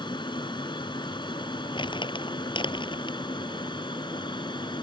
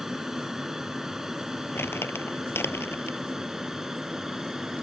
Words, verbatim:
(no speech)